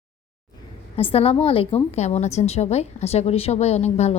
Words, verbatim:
আসসালামু আলাইকুম, কেমন আছেন সবাই? আশা করি সবাই অনেক ভালো